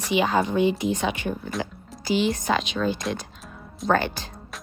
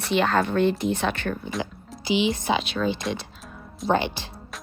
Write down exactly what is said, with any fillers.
see I have really desaturated, desaturated red.